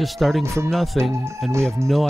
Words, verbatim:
Just starting from nothing, and we have no